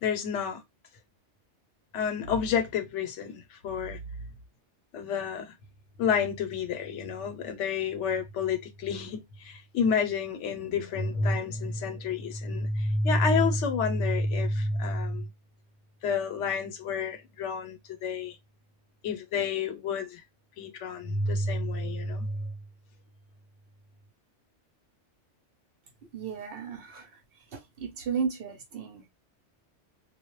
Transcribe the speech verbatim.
there's not an objective reason for the line to be there. You know, they were politically imagining in different times and centuries, and yeah, I also wonder if um, the lines were drawn today, if they would be drawn the same way. You know. Yeah, it's really interesting.